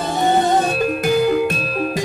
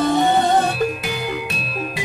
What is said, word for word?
(no speech)